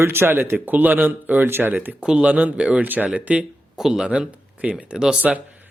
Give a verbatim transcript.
Ölçü aleti kullanın, ölçü aleti kullanın ve ölçü aleti kullanın kıymetli dostlar.